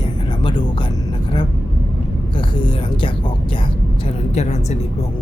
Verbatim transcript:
เรามาดูกันนะครับก็คือหลังจากออกจากถนนจรัญสนิทวงศ์